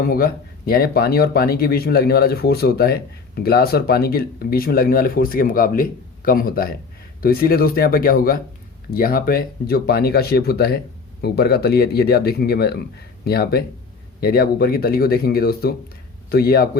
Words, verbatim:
होगा, यानी पानी और पानी के बीच में लगने वाला जो फोर्स होता है ग्लास और पानी के बीच में लगने वाले फोर्स के मुकाबले कम होता है। तो इसीलिए दोस्तों यहाँ पे क्या होगा, यहाँ पे जो पानी का शेप होता है ऊपर का तली, यदि आप देखेंगे यहाँ पे, यदि आप ऊपर की तली को देखेंगे दोस्तों तो ये आपको